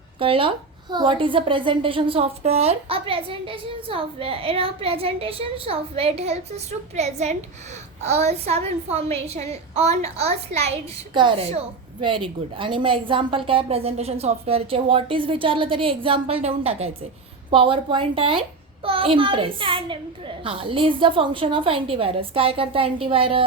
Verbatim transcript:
कळलं? What is a presentation software? A presentation software. In a presentation software, it helps us to present uh, some information on a slide Correct. show. Very good. आणि मग example काय presentation सॉफ्टवेअरचे? What is विचारलं तरी example देऊन टाकायचे. Power point and impress. हां, list the function of antivirus. काय करतं अँटीव्हायरस?